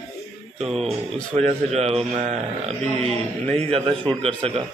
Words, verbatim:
तो उस वजह से जो है वो मैं अभी नहीं ज़्यादा शूट कर सका।